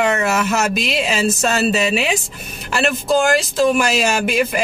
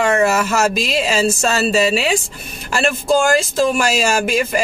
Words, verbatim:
uh, hubby and son Dennis, and of course to my uh, B F